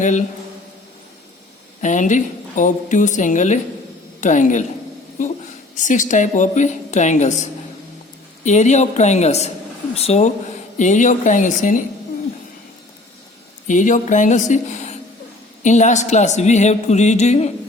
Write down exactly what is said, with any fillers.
and obtuse angle triangle. So, six type of triangles. Area of triangles. So area of triangles in area of triangles in last class we have to read